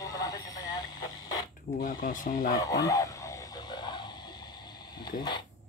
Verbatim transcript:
dua nol delapan. Oke,